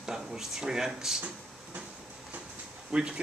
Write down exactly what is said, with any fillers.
That was three x, which